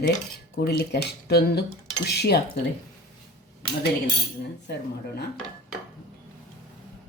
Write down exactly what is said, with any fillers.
ಕುಡಿಲಿಕ್ಕೆ ಅಷ್ಟೊಂದು ಖುಷಿ ಆಗ್ತದೆ. ಮೊದಲಿಗೆ ನಾನು ಸರ್ವ್ ಮಾಡೋಣ.